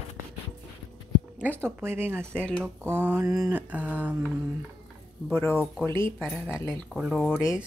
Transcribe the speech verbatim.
Esto pueden hacerlo con um, brócoli para darle colores.